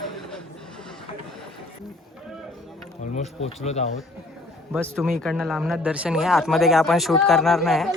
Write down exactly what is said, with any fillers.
Almost पोहोचलोच आहोत. बस तुम्ही इकडनं लांबनच दर्शन घ्या, आतमध्ये काय आपण शूट करणार नाही.